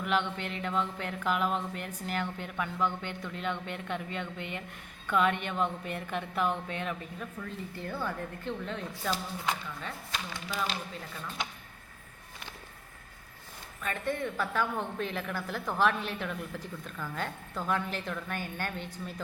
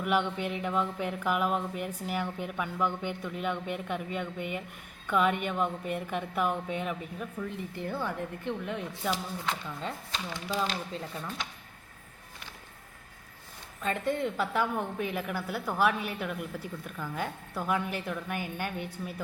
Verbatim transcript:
பொருளாக பெயர், இடவாக பெயர், காலவாக பெயர், சினையாக பெயர், பண்பாக பெயர், தொழிலாக பெயர், கருவியாக பெயர், காரியவாக பெயர், கருத்தாக பெயர் அப்படிங்கிற ஃபுல் டீட்டெயிலும் அது அதுக்கு உள்ள எக்ஸாம்பிளும் கொடுத்துருக்காங்க. இந்த ஒன்பதாம் வகுப்பு இலக்கணம். அடுத்து பத்தாம் வகுப்பு இலக்கணத்தில் தொகாநிலை தொடர்கள் பற்றி கொடுத்துருக்காங்க. தொகாநிலை தொடர்னா என்ன, வேற்றுமை